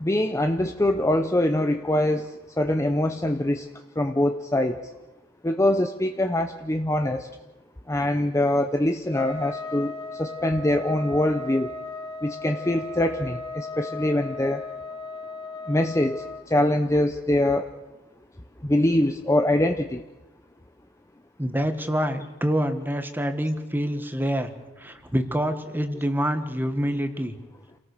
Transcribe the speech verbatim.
Being understood also, you know, requires certain emotional risk from both sides, because the speaker has to be honest, and uh, the listener has to suspend their own worldview, which can feel threatening, especially when the message challenges their beliefs or identity. That's why true understanding feels rare because it demands humility.